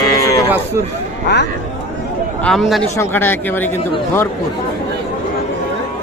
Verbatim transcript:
ছোট ছোট বাছুর, আমদানি সংখ্যাটা একেবারে কিন্তু ভরপুর।